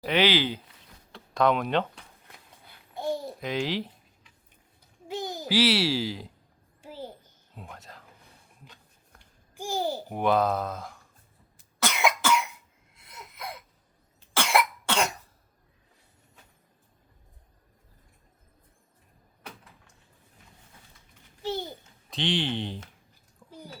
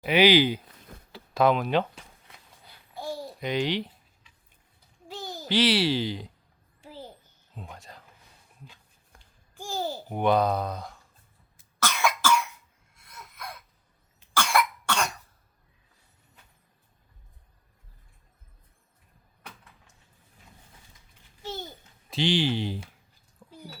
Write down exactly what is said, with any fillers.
A. 다음은요? A. A. B. B. B. 오, 맞아. D. 우와. B. D.